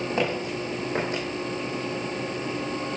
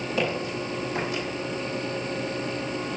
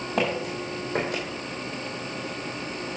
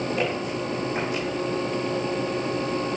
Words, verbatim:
(no speech)